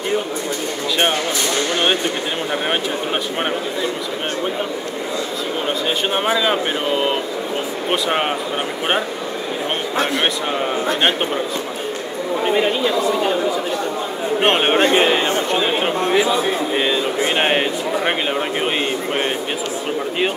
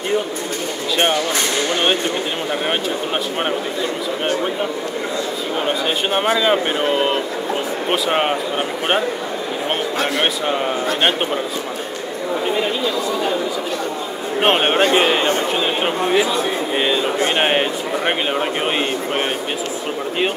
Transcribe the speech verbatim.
Ya, bueno, lo bueno de esto es que tenemos la revancha dentro de una semana con Informes acá de vuelta. Así que bueno, sensación amarga, pero con cosas para mejorar y nos vamos con la cabeza en alto para la semana. ¿Primera línea cómo viste la evolución del Strong? No, la verdad que la evolución del Strong muy bien. Eh, lo que viene el Super Rugby, la verdad que hoy fue, pienso, el mejor partido.